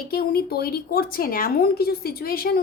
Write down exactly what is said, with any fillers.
কে উনি তৈরি করছেন, এমন কিছু সিচুয়েশন